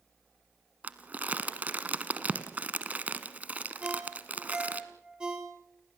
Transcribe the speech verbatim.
(no speech)